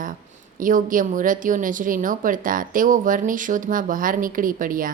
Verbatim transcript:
યોગ્ય મૂર્તિઓ નજરે ન પડતા તેઓ વરની શોધમાં બહાર નીકળી પડ્યા.